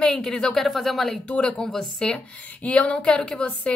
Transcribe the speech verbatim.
Bem, queridos, eu quero fazer uma leitura com você e eu não quero que você